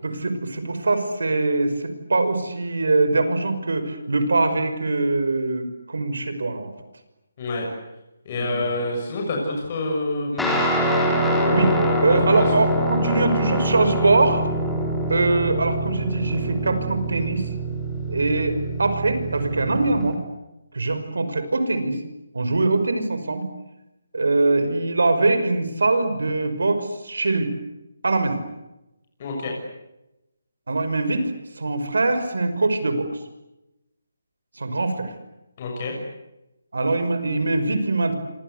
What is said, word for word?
Donc c'est c'est pour ça, c'est c'est pas aussi euh, dérangeant que le pavé que comme chez toi en fait. Ouais. Et euh, sinon, t'as d'autres. euh, Oui. Euh, alors, toujours, toujours sur le sport. Euh, alors, comme j'ai dit, j'ai fait quatre ans de tennis. Et après, avec un ami à moi, que j'ai rencontré au tennis, on jouait au tennis ensemble. Euh, il avait une salle de boxe chez lui, à la maison. Ok. Alors, il m'invite. Son frère, c'est un coach de boxe. Son grand frère. Ok. Alors, il m'a- il m'invite, il m'a